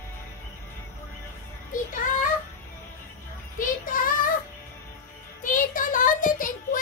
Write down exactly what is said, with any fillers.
Tito, Tito, Tito, ¿dónde te encuentras?